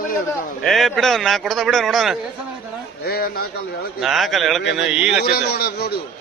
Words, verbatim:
ಏ ಬಿಡ ನಾ ಕೊಡ್ತಾ ಬಿಡ ನೋಡೋಣ. ಏ ನಾಲ್ಕಲ್ಲ ಹೇಳಕ್ಕೆ ಈಗ